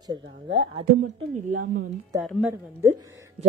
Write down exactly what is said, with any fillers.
வச்சிடுறாங்க. அது மட்டும் இல்லாமல் வந்து தர்மர் வந்து